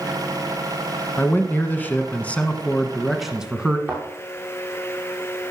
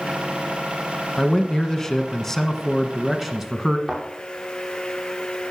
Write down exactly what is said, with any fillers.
I went near the ship and semaphored directions for her